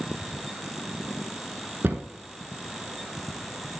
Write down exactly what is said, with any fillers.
(no speech)